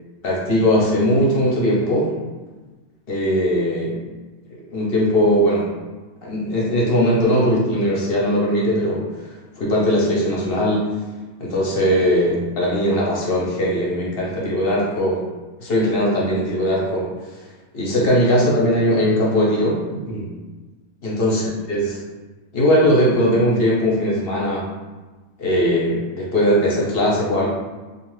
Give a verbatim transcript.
activo hace mucho, mucho tiempo. Eh, un tiempo, bueno, en este en este momento no, porque la universidad no lo permite, pero fui parte de la selección nacional. Entonces, para mí es una pasión heavy. A mí me encanta tiro de arco. Soy entrenador también de tiro de arco. Y cerca de mi casa también hay, un hay un campo de tiro. Mm. Y entonces, igual cuando te- cuando tengo un tiempo, un fin de semana, eh, después de de hacer clases o algo,